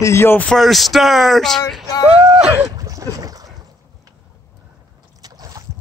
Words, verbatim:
Yo, first start. First start.